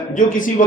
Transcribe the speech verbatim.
जो किसी